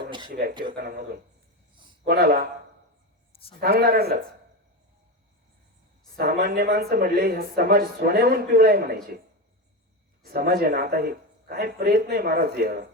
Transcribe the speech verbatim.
म्हणून शिव्या कीर्तनामधून कोणाला? सांगणाऱ्यांनाच. सामान्य माणसं म्हणले ह्या समाज सोन्याहून पिवळा आहे म्हणायचे. समाज आहे ना आता हे काय प्रयत्न आहे महाराज